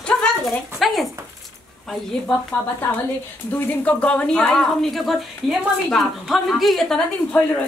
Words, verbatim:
क्यों भाग गए भाग ये बप्पा बतावले दो दिन को गवनी आई हमनी के घर ये मम्मी जी हमनी के इतना दिन फैल रहे